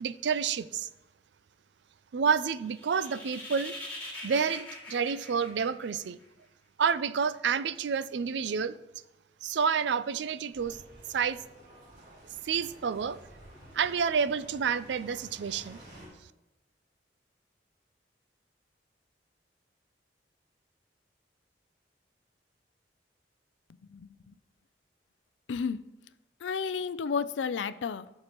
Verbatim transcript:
dictatorships. Was it because the people weren't ready for democracy, or because ambitious individuals saw an opportunity to seize, seize power and we are able to manipulate the situation? I lean towards the latter.